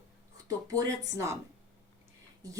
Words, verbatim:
хто поряд з нами.